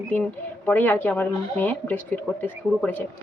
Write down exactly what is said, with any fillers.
দিন পরেই আর কি আমার মেয়ে ব্রেস্ট ফিড করতে শুরু করেছে।